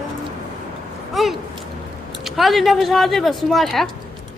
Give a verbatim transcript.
هذه النفس هذه بس مالحة.